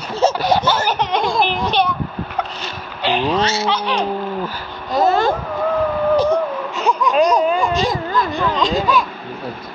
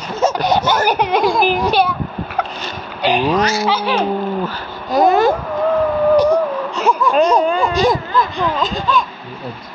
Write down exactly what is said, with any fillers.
Oh.